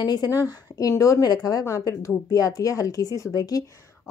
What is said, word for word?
मैंने इसे ना इंडोर में रखा हुआ है, वहाँ पर धूप भी आती है हल्की सी सुबह की,